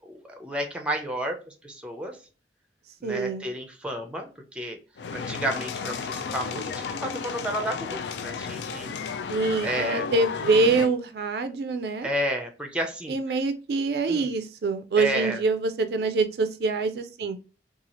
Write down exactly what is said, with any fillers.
o o leque é maior para as pessoas, né, Sim. terem fama, porque antigamente pra você ser famoso tinha que fazer uma novela da Globo, né, tinha que, Sim, eh TV, o rádio, né. É, porque E assim meio que é hum, isso. Hoje em é dia você tem nas redes sociais, assim